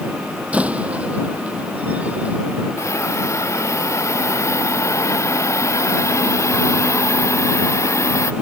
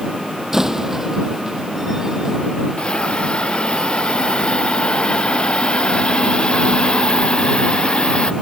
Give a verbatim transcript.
(no speech)